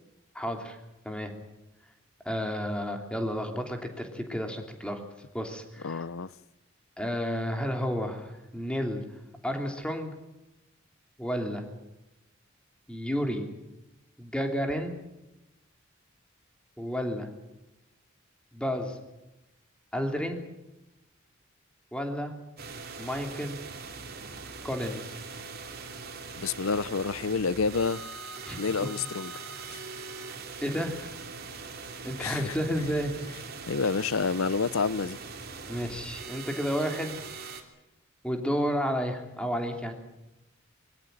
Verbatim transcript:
حاضر. تمام. آه يلا لخبط لك الترتيب كده عشان تتلخبط. بص. اه. آه هل هو نيل أرمسترونج، ولا يوري جاجارين، ولا باز ألدرين، ولا مايكل كولينز؟ بسم الله الرحمن الرحيم، الإجابة نيل أرمسترونج. ايه ده؟ انت عرفتها ازاي؟ ايوه يا باشا، معلومات عامة دي. ماشي، انت كده واحد، والدور عليا او عليك يعني.